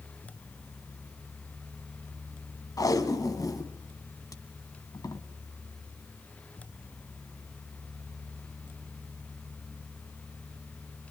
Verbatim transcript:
(no speech)